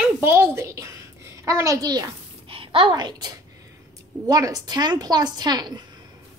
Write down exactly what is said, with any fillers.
I'm Baldi. I have an idea. Alright. What is ten plus ten?